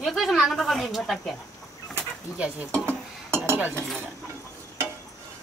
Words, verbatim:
एकैस मात्र कति भयो त के इज्या से चल्छ मलाई